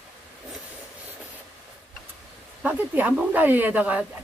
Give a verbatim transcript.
스파게티 한 봉다리에다가